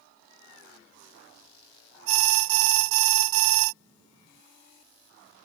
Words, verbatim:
(no speech)